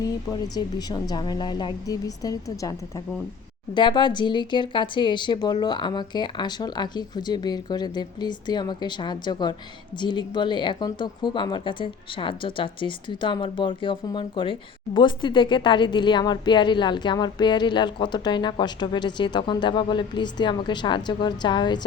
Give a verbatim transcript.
পড়েছে ভীষণ ঝামেলায়। লাইক দিয়ে বিস্তারিত জানতে থাকুন। দেবা ঝিলিকের কাছে এসে বলল, আমাকে আসল আঁখি খুঁজে বের করে দে প্লিজ, তুই আমাকে সাহায্য কর। ঝিলিক বলে, এখন তো খুব আমার কাছে সাহায্য চাচ্ছিস, তুই তো আমার বরকে অপমান করে বস্তি থেকে তাড়ি দিলি আমার পেয়ারি লালকে, আমার পেয়ারি লাল কতটাই না কষ্ট পেরেছে। তখন দেবা বলে, প্লিজ তুই আমাকে সাহায্য কর, যা হয়েছে